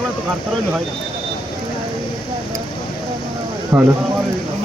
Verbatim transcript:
হয় না।